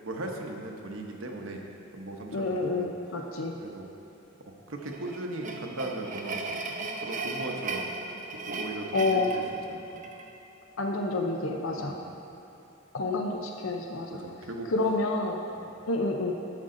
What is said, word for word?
뭘 할 수 있는 돈이기 때문에 연봉 삼천만 원. 맞지. 어, 그렇게 꾸준히 간다는 건 저도 공무원처럼 오히려 더 어, 안정적이게 맞아. 건강도 지켜야지 맞아. 결국 그러면 응응응